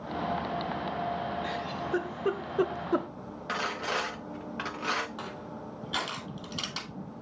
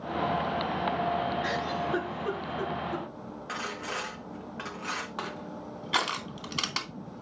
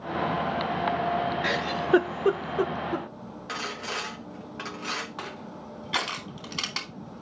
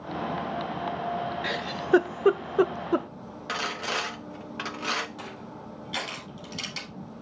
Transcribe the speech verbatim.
(no speech)